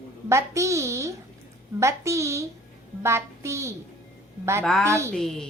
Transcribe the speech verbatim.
Bati, bati, bati, bati. Bati.